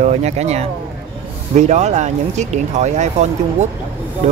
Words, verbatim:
rồi nha cả nhà. Vì đó là những chiếc điện thoại iPhone Trung Quốc được